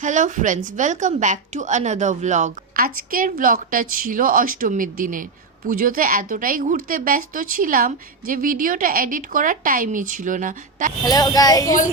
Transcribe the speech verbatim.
Hello friends, welcome back to another blog. আজকের ব্লগটা ছিল অষ্টমীর দিনে। পুজোতে এতটাই ঘুরতে ব্যস্ত ছিলাম যে ভিডিওটা এডিট করার টাইমই ছিল না। Hello guys,